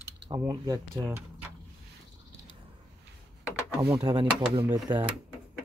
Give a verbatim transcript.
I won't get uh, I won't have any problem with uh,